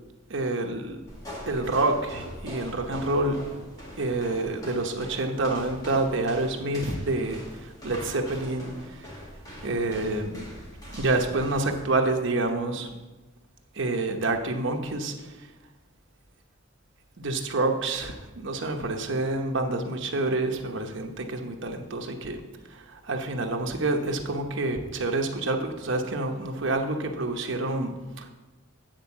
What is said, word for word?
el, el rock y el rock and roll eh, de los ochenta, noventa, de Aerosmith, de Led Zeppelin, eh, ya después más actuales, digamos, eh, The Arctic Monkeys, The Strokes, no sé, me parecen bandas muy chéveres, me parece gente que es muy talentosa y que al final la música es como que chévere de escuchar, porque tú sabes que no, no fue algo que producieron